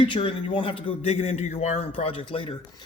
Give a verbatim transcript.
future, and then you won't have to go digging into your wiring project later.